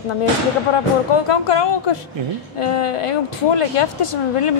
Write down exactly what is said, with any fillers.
Mér finnst líka bara búið góð gangur á okkur. Mm-hmm. uh, eigum tvo leiki eftir sem við viljum